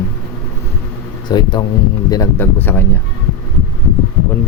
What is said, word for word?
So itong dinagdag ko sa kanya,